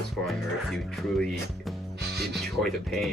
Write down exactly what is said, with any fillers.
satisfying, or if you truly enjoy the pain.